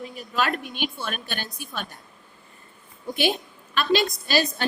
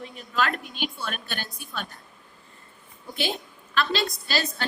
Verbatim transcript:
going abroad, we need foreign currency for that. Okay. Up next is